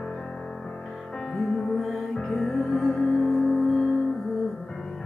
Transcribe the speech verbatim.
You are good.